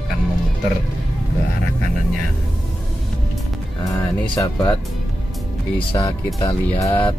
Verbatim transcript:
akan memutar ke arah kanannya. Nah ini sahabat, bisa kita lihat